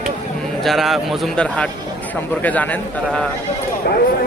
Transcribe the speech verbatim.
যারা মজুমদার হাট সম্পর্কে জানেন তারা